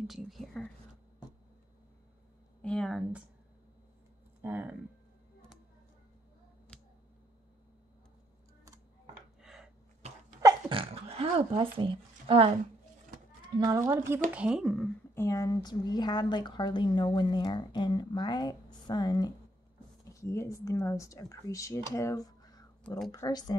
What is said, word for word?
do here. And um, oh, bless me. Um, not a lot of people came, and we had like hardly no one there. And my son, he is the most appreciative little person.